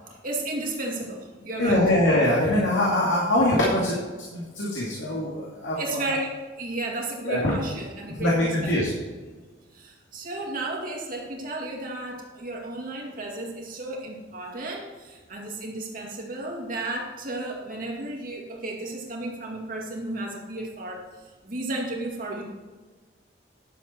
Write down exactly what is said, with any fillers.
is indispensable. You're Yeah, right. yeah, yeah, yeah. And then how, how, how you balance it, two things. So, uh, It's very, yeah, that's a great yeah. question and a Let great me confused. perspective. So nowadays, let me tell you that your online presence is so important and it's indispensable that uh, whenever you, okay, this is coming from a person who has appeared for visa interview for